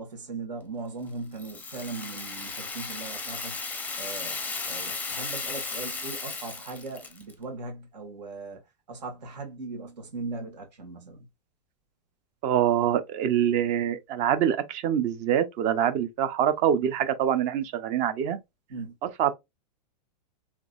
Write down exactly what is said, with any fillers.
في السن ده معظمهم كانوا فعلًا من المشاركين في اللعبة بتاعتك. آآ آآ حابب أسألك سؤال، إيه أصعب حاجة بتواجهك أو آه، أصعب تحدي بيبقى في تصميم لعبة أكشن مثلًا؟ آه، ال ألعاب الأكشن بالذات والألعاب اللي فيها حركة ودي الحاجة طبعًا اللي إحنا شغالين عليها، إمم. أصعب